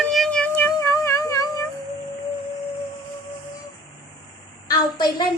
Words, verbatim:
เอาไปเล่น